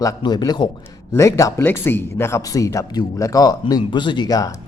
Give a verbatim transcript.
หลักหน่วยเป็นเลขหกเลขดับเป็นเลขสี่นะครับสี่ดับอยู่แล้วก็หนึ่งพฤศจิกา